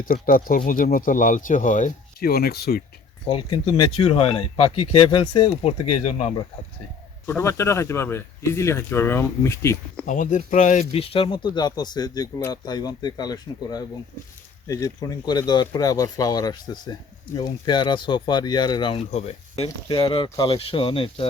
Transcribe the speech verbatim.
ভিতরটা তরমুজের মতো লালচে হয়, অনেক সুইট। ফল কিন্তু ম্যাচিউর হয় নাই, পাখি খেয়ে ফেলছে উপর থেকে, এই জন্য আমরা খাচ্ছি। ছোট বাচ্চারা খাইতে পারবে, ইজিলি খাইতে পারবে, মিষ্টি। আমাদের প্রায় বিশটার মতো জাত আছে যেগুলো তাইওয়ান থেকে কালেকশন করা, এবং এই যে প্রুনিং করে দেওয়ার পরে আবার ফ্লাওয়ার আসতেছে, এবং পেয়ারা সোফার ইয়ার রাউন্ড হবে। এর পেয়ারার কালেকশন এটা